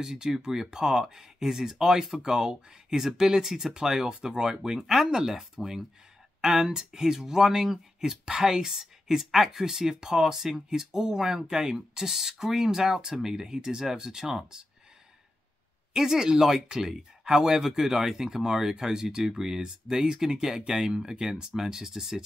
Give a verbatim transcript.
Josie Dewberry apart is his eye for goal, his ability to play off the right wing and the left wing, and his running, his pace, his accuracy of passing, his all-round game just screams out to me that he deserves a chance. Is it likely, however good I think Mario Cozy Dewberry is, that he's going to get a game against Manchester City?